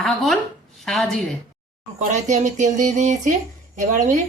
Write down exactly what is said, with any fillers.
ছাগল সাজিরে। কড়াইতে আমি তেল দিয়ে দিয়েছি, এবার আমি